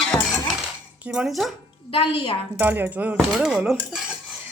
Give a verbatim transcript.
কি বানিয়েছো? Dahlia. Dahlia জোরে জোরে বলো।